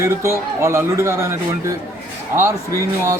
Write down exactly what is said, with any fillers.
పేరుతో వాళ్ళ అల్లుడు గారు అనేటువంటి ఆర్ శ్రీనివాస్